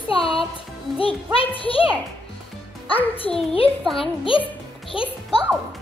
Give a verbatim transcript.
said, dig right here until you find this his bone.